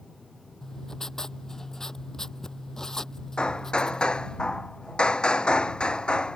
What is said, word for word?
(no speech)